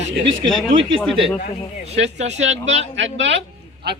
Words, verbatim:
বিশ কেজি দুই কিস্তিতে শেষ চাষে একবার একবার আর